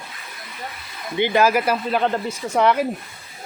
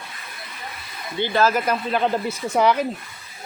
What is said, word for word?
Hindi dagat ang pinakadabis ko sa akin eh.